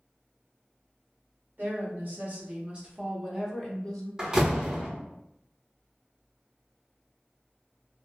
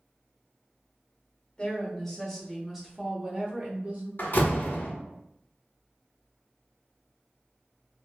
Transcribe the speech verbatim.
There of necessity must fall whatever embosomed